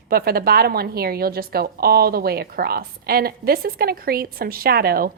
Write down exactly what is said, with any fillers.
But for the bottom one here, you'll just go all the way across. And this is going to create some shadow